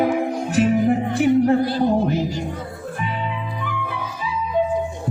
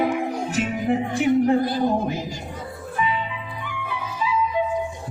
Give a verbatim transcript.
சின்ன சின்ன பூவே